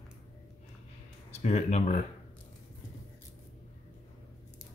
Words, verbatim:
Spirit number